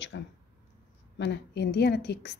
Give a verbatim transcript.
У мене індія на текст.